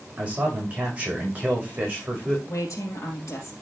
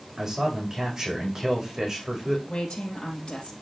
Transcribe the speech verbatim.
I saw them capture and kill fish for food. Waiting on desk.